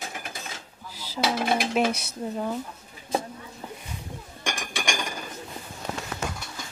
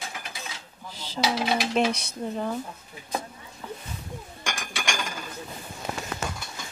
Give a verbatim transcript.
Şöyle beş lira.